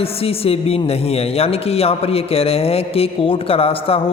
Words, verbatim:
किसी से भी नहीं है। यानी कि यहाँ पर ये कह रहे हैं कि कोर्ट का रास्ता हो